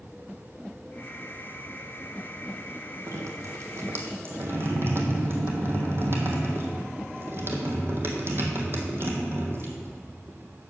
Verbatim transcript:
(no speech)